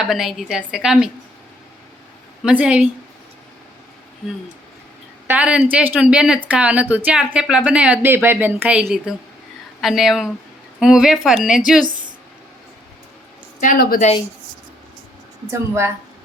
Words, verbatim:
બનાવી દીધા છે કામી. મજા આવી. હમ તારે ને ચેસ્ટું બેન જ ખાવાનું હતું. ચાર થેપલા બનાવ્યા, બે ભાઈ બેન ખાઈ લીધું અને હું વેફર ને જ્યુસ. ચાલો બધાય જમવા.